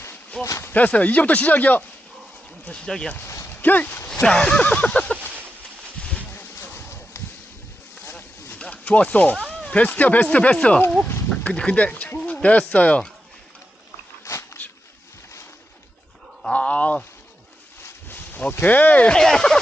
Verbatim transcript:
어. 됐어요. 이제부터 시작이야. 지금부터 시작이야. 오케이. 자. 좋았어. 베스트야, 베스트, 베스트. 근데, 근데, 됐어요. 아. 오케이.